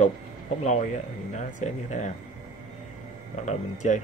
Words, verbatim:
tục bóng lôi á, thì nó sẽ như thế nào. Bắt đầu mình chơi